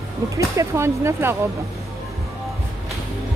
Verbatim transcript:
Donc huit quatre-vingt-dix-neuf la robe.